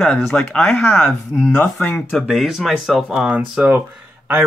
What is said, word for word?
that is like I have nothing to base myself on, so I